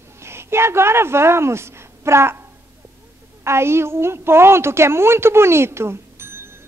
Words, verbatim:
E agora vamos para aí um ponto que é muito bonito.